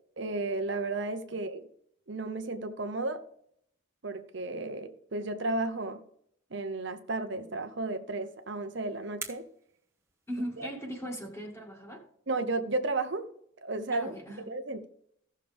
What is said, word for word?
Eh, la verdad es que no me siento cómodo porque, pues, yo trabajo en las tardes, trabajo de tres a once de la noche. Ujú. Él te dijo eso, que él trabajaba. No, yo yo trabajo, o sea, Ah, algo ok, que ajá.